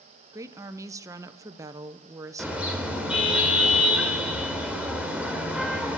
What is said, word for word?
Great armies drawn up for battle were established.